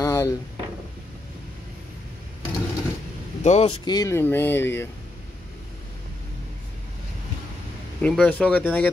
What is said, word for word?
Dos kilos y medio. Un inversor que tiene que